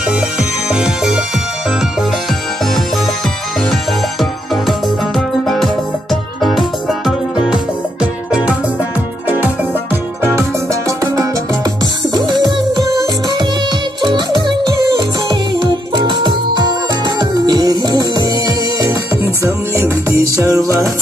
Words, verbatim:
Some new t-shirt